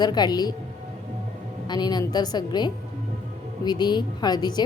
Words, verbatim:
काढली आणि नंतर सगळे विधी हळदीचे